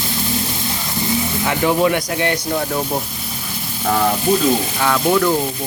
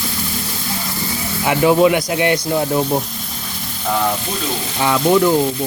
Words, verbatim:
Adobo na siya guys, no? Adobo. Ah, uh, budo. Ah, budo.